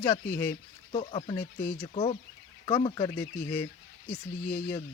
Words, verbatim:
जाती है तो अपने तेज को कम कर देती है। इसलिए यह